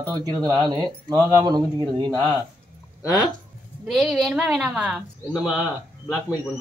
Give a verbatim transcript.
பத்த வைக்கிறது நானு, நோகாம நுங்குத்திக்கிறது நீனா? கிரேவி வேணுமா வேணாமா? என்னம்மா பிளாக்மெயில் பண்ற?